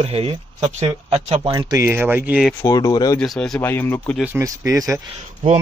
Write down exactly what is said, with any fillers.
है ये सबसे अच्छा पॉइंट तो ये है भाई कि ये एक फोर डोर है, जिस वजह से भाई हम लोग को जो इसमें स्पेस है वो